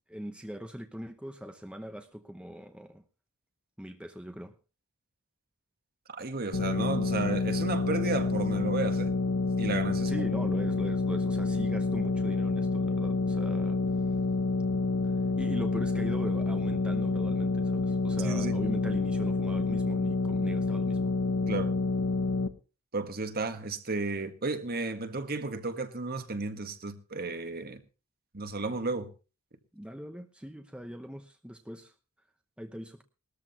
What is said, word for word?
En cigarros electrónicos a la semana gasto como mil pesos, yo creo. Ay, güey, o sea, no, o sea, es una pérdida por donde lo veas, ¿eh? Y la ganancia es Sí, como, no, lo es, lo es, lo es. O sea, sí gasto mucho dinero en esto, la verdad. O sea, y, y lo peor es que ha ido aumentando gradualmente, ¿sabes? O sí, sí, sea, sí, obviamente al inicio no fumaba lo mismo, ni, com- ni gastaba lo mismo. claro. Pero pues ya está. Este, oye, me, me tengo que ir porque tengo que atender unos pendientes. Entonces, eh, nos hablamos luego. Dale, dale. Sí, o sea, ya hablamos después. Ahí te aviso.